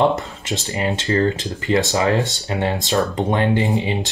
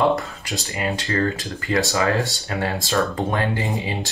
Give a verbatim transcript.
up just anterior to the P S I S and then start blending into